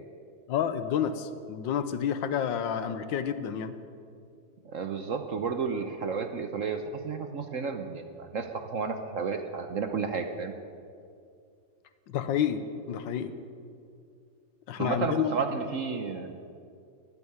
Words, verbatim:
اه الدوناتس الدوناتس دي حاجة أمريكية جدا يعني. آه، بالظبط. وبرضه الحلويات الايطاليه، بس حاسس ان احنا في مصر هنا يعني الناس تقطع معانا في الحلويات، عندنا كل حاجه فاهم. ده حقيقي ده حقيقي. احنا عامه انا كنت عندنا. سمعت ان في